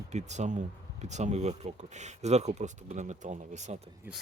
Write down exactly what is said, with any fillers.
під саму, під самий верх року. Зверху просто буде метал нависати і все.